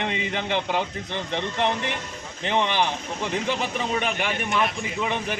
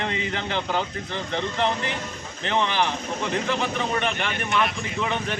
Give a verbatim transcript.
ఈ విధంగా ప్రవర్తించడం జరుగుతూ ఉంది. మేము ఒక వినతిపత్రం కూడా గాంధీ మహాత్మునికి ఇవ్వడం జరిగింది.